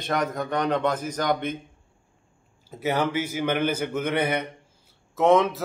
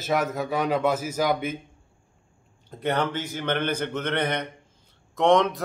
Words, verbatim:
शाहिद खकान अब्बासी साहब भी कि हम भी इसी मरहले से गुजरे हैं। कौन